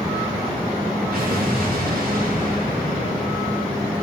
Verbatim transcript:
(no speech)